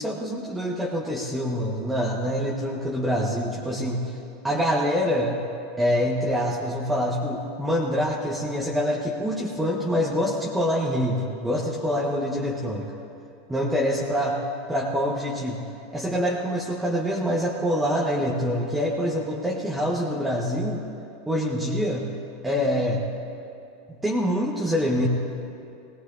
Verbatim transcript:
Isso é uma coisa muito doida que aconteceu, mano, na, na eletrônica do Brasil. Tipo assim, a galera, é, entre aspas, vou falar, tipo, mandrake, assim, essa galera que curte funk, mas gosta de colar em rave, gosta de colar em rolê de eletrônica. Não interessa pra, pra qual objetivo. Essa galera começou cada vez mais a colar na eletrônica. E aí, por exemplo, o Tech House do Brasil, hoje em dia, é, tem muitos elementos